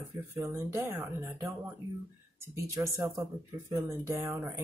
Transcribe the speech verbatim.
if you're feeling down. And I don't want you to beat yourself up if you're feeling down or